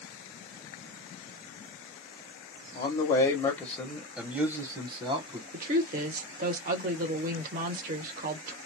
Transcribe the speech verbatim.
On the way, Murchison amuses himself with... The truth is, those ugly little winged monsters called